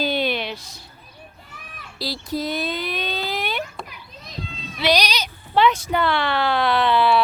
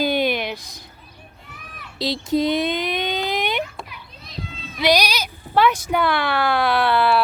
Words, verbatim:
Bir, iki ve başla.